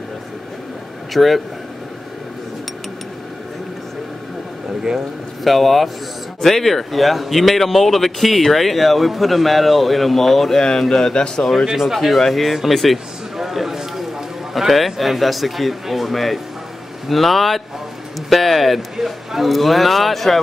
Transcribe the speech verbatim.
Drip. That again. Fell off. Xavier. Yeah. You made a mold of a key, right? Yeah, we put a metal in a mold, and uh, that's the original key right here. Let me see. Yeah. Okay. And that's the key what we made. Not bad. We Not.